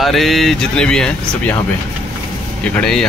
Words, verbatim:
अरे जितने भी हैं सब यहाँ पे ये खड़े हैं।